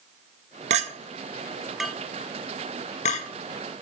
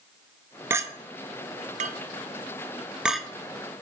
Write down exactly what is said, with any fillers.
(no speech)